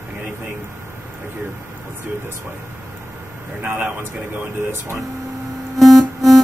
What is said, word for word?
Like anything, like here, let's do it this way. Or now that one's going to go into this one.